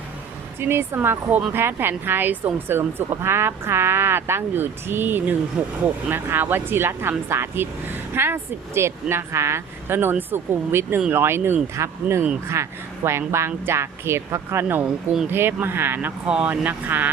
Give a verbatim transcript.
ที่นี่สมาคมแพทย์แผนไทยส่งเสริมสุขภาพค่ะตั้งอยู่ที่หนึ่งหกหกนะคะวชิรธรรมสาธิตห้าสิบเจ็ดนะคะถนนสุขุมวิทหนึ่งร้อยเอ็ดทับหนึ่งค่ะแขวงบางจากเขตพระโขนงกรุงเทพมหานครนะคะ